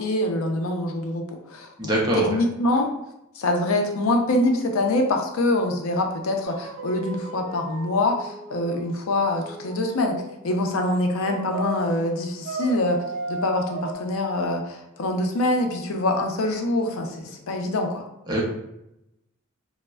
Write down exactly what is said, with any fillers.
et le lendemain, mon jour de repos. Donc D'accord, ouais. techniquement, ça devrait être moins pénible cette année parce qu'on se verra peut-être, au lieu d'une fois par mois, heu, une fois, heu, toutes les deux semaines. Mais bon, ça n'en est quand même pas moins, heu, difficile, heu, de pas voir ton partenaire, heu, pendant deux semaines et puis tu le vois un seul jour. Enfin, c'est c'est pas évident, quoi. Heu